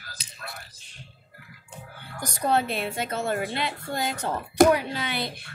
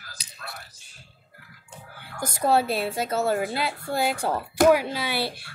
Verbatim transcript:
the squad games, like all over Netflix, all Fortnite,